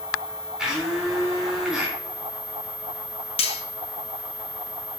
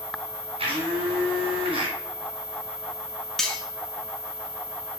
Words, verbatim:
(no speech)